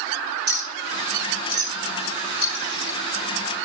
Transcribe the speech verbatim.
(no speech)